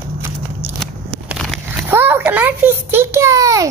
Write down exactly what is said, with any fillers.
Oh, look at my stickers.